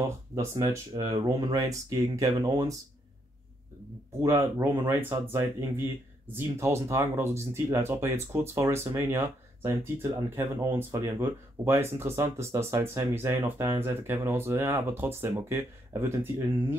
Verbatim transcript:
Noch das Match äh, Roman Reigns gegen Kevin Owens. Bruder, Roman Reigns hat seit irgendwie siebentausend Tagen oder so diesen Titel, als ob er jetzt kurz vor WrestleMania seinen Titel an Kevin Owens verlieren wird. Wobei es interessant ist, dass halt Sami Zayn auf der einen Seite Kevin Owens, ja, aber trotzdem, okay, er wird den Titel nie